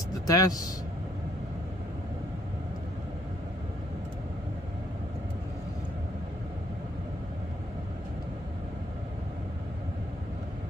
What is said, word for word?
de test.